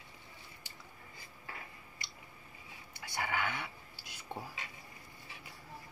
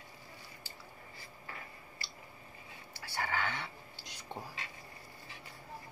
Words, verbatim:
Sarap. Diyos ko.